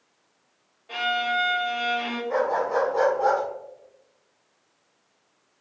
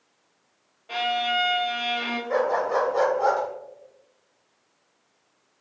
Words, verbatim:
(no speech)